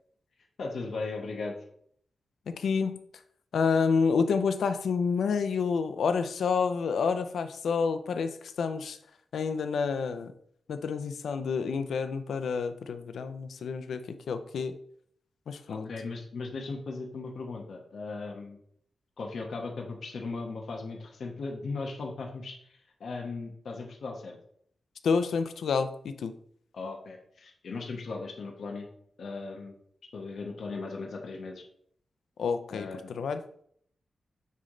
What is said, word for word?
Está tudo bem, obrigado. Aqui, hum, o tempo hoje está assim meio, ora chove, ora faz sol, parece que estamos ainda na, na transição de inverno para, para verão, não sabemos bem o que é que é o quê, mas Ok, pronto. mas, mas deixa-me fazer-te uma pergunta. Ahm, que ao fim e ao cabo acaba por ser uma, uma fase muito recente de de nós falarmos. Ahm, estás em Portugal, certo? Estou, estou em Portugal, e tu? Oh, ok. Eu não estou em Portugal, eu estou na Polónia. Ahm, estou a viver na Polónia mais ou menos há três meses. Ok, por Ahm, trabalho?